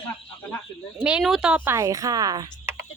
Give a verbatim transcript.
เมนูต่อไปค่ะ